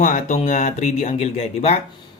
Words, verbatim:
atong uh, three D angle guide, di ba?